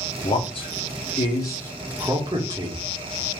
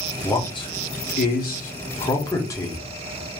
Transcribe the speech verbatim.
What is property?